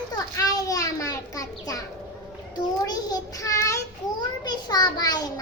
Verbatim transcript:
তো আইরে আমার কাচ্চা তোর হেথায় করবে সবাই।